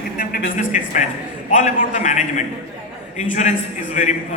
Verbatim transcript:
कितने अपने बिजनेस के expense, all about the management. Insurance is very